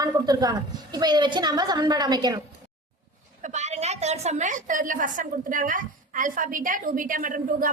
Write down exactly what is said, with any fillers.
கொடுத்துருக்காங்க. இப்போ இதை வச்சு நம்ம சமன்பாடு அமைக்கணும். இப்போ பாருங்க, தேர்ட் சம் தேர்ட்ல ஃபர்ஸ்ட் சம் கொடுத்துட்டாங்க. ஆல்பா பீட்டா டூ பீட்டா மற்றும் டூ